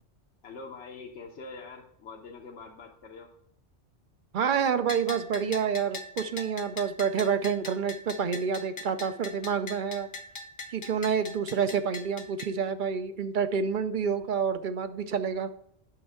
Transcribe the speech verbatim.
Hello भाई, कैसे हो यार? बहुत दिनों के बाद बात कर रहे हो। हाँ यार भाई, बस बढ़िया यार। कुछ नहीं यार, बस बैठे बैठे इंटरनेट पे पहेलियाँ देखता था, फिर दिमाग में है कि क्यों ना एक दूसरे से पहेलियाँ पूछी जाए भाई। इंटरटेनमेंट भी होगा और दिमाग भी चलेगा।